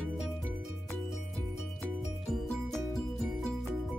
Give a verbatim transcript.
(no speech)